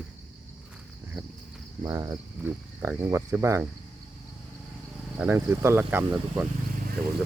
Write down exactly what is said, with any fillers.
นะครับมาอยู่ต่างจังหวัดซะบ้างอันนั้นคือต้นละกำนะทุกคนเดี๋ยวผมจะ